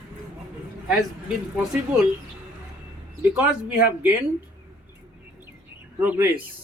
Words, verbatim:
has been possible because we have gained progress.